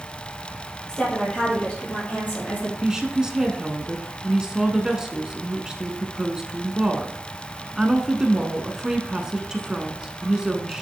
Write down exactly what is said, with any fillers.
Stepan Arkadyevich did not answer as the... He shook his head, however, when he saw the vessels in which they proposed to embark, and offered them all a free passage to France in his own ship.